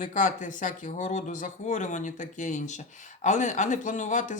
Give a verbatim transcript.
Чекати всяких роду захворювань і таке інше. Але, а не планувати